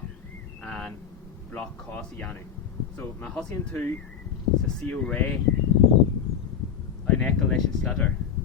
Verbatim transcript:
and block Cosianu. So ma hosian tú sa síl ré an echa leis an stutter.